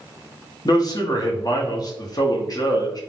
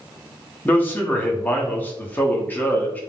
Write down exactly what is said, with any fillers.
No sooner had Minos, the fellow judge,